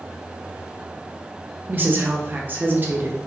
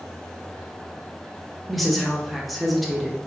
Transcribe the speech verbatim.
Mrs. Halifax hesitated.